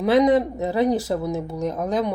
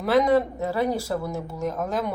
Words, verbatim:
У мене раніше вони були, але